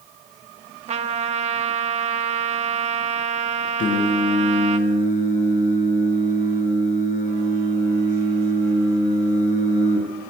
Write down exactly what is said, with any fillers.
(no speech)